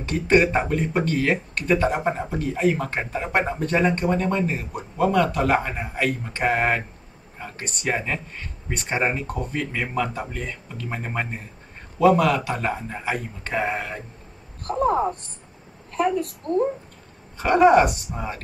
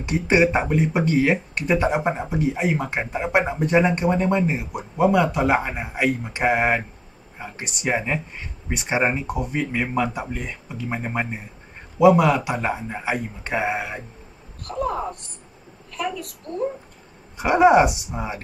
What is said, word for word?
kita tak boleh pergi, ya. Kita tak dapat nak pergi, ai makan. Tak dapat nak berjalan ke mana-mana pun. Wa ma tala'ana, ai makan. Ha, kesian, ya. Tapi sekarang ni COVID memang tak boleh pergi mana-mana. Wa ma tala'ana, ai makan. Khalas. Hal usbu'. Khalas. Ha,